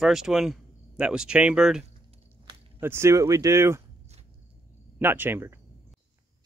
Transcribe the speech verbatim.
First one, that was chambered. Let's see what we do. Not chambered.